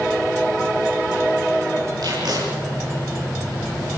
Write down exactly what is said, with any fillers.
(no speech)